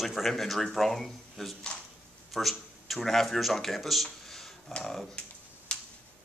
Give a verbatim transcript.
For him, injury prone, his first two and a half years on campus. Uh,